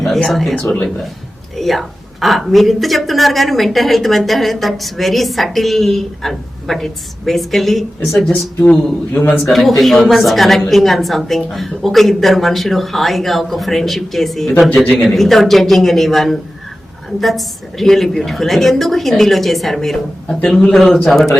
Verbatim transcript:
some things were like that. Yeah. మీరు ఇంత చెప్తున్నారు కానీ mental health mental health that's very subtle but it's basically it's just two humans connecting humans connecting on something. ఒక ఇద్దరు మనుషులు హాయిగా ఒక ఫ్రెండ్షిప్ చేసి without judging any without judging anyone. That's really beautiful. అది ఎందుకు హిందీలో చేశారు మీరు? తెలుగులో చాలా